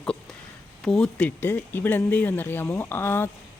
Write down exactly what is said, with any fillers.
പൂത്തിട്ട് ഇവളെന്ത് ചെയ്യുമെന്നറിയാമോ, ആ